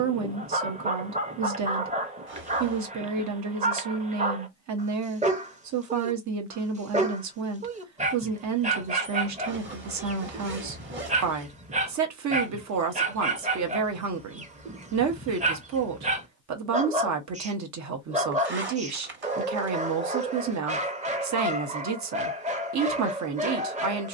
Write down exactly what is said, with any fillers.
Erwin, so called, was dead. He was buried under his assumed name, and there, so far as the obtainable evidence went, was an end to the strange tenant of the silent house. Pride, set food before us at once. We are very hungry. No food was brought, but the Barmecide pretended to help himself from a dish and carry a morsel to his mouth, saying as he did so, "Eat, my friend, eat. I